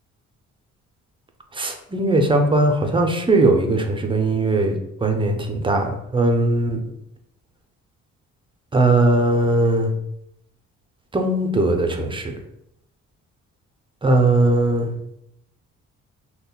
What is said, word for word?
音乐相关好像是有一个城市跟音乐关联挺大的。嗯嗯，东德的城市。嗯，